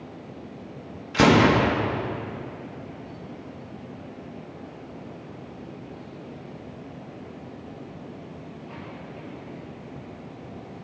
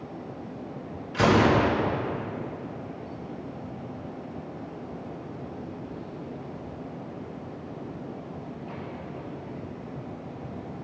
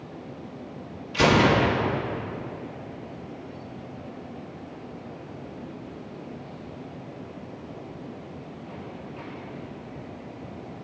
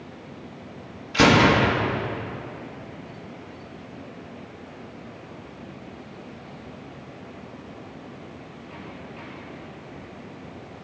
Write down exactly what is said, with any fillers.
(no speech)